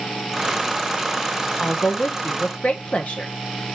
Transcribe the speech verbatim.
I'll go with you with great pleasure.